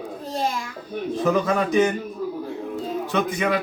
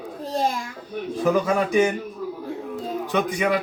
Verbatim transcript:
ষোলোখানা ten, ছত্রিশখানা